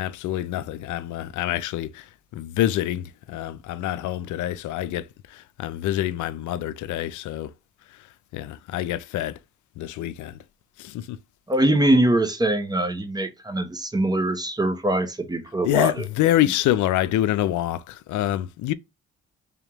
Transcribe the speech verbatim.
Absolutely nothing. I'm uh, I'm actually visiting. Um, I'm not home today, so I get. I'm visiting my mother today, so yeah, I get fed this weekend. Oh, you mean you were saying uh, you make kind of the similar stir fry except you put a Yeah, lot of. very similar. I do it in a wok. Um, you